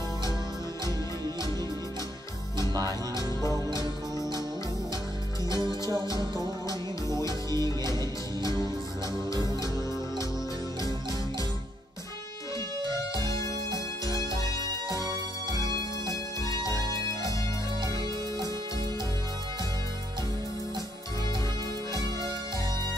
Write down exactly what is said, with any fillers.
mãi bóng cũ thiếu trong tôi mỗi khi nghe chiều rơi.